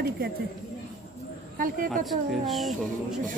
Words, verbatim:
কালকে কত